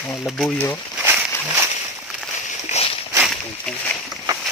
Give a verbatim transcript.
labuyo.